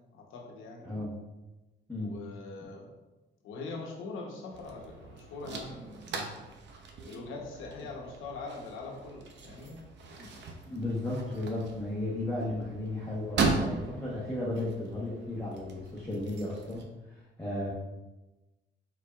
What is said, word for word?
اعتقد يعني. اه. امم. و... وهي مشهورة بالسفر على فكرة، مشهورة يعني من الوجهات السياحية على مستوى العالم، بالعالم كله، فاهمني؟ بالظبط بالظبط، ما هي دي بقى اللي مخليني حابب أروح. الفترة الأخيرة بدأت تظهر لي كتير على السوشيال ميديا أصلا. آه،